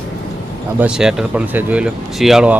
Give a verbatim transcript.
આ બસ શેટર પણ છે, જોઈ લો. શિયાળો